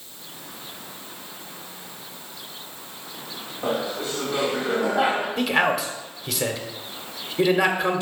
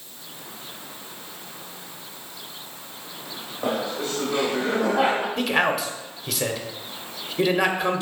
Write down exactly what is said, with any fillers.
Speak out, he said. You did not come